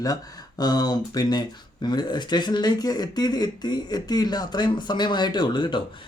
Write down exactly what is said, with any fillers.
ഇല്ല. പിന്നെ സ്റ്റേഷനിലേക്ക് എത്തി എത്തി എത്തിയില്ല അത്രയും സമയമായിട്ടേ ഉള്ളൂ കേട്ടോ.